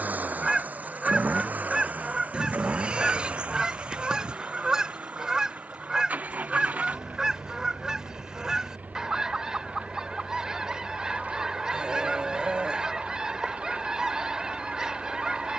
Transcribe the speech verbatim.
(no speech)